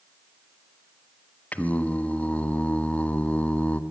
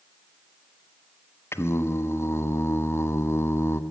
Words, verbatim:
Do